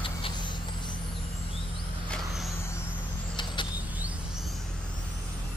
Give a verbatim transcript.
(no speech)